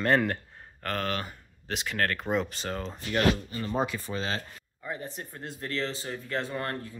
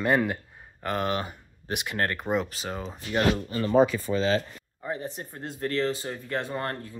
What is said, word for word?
recommend uh, this kinetic rope. So if you guys are in the market for that. All right, that's it for this video. So if you guys want, you can